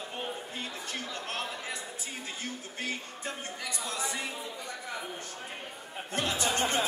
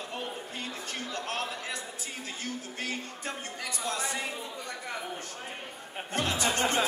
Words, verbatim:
The O, the P, the Q, the R, the S, the T, the U, the V, W, X, Y, Z. Run to the